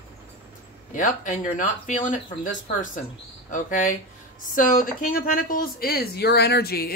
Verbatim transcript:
Yep, and you're not feeling it from this person, okay? So the King of Pentacles is your energy.